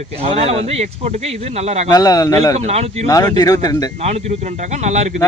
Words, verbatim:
அதனால வந்து எக்ஸ்போர்ட்டுக்கு இது நல்ல ரகம். நல்ல நல்ல நானூத்தி இருபத்தி ரெண்டு நானூத்தி இருபத்தி ரெண்டு ரகம் நல்லா இருக்குது.